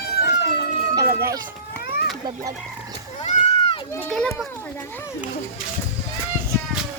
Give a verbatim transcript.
Diba guys? Nagbablog. Nagalapak pala.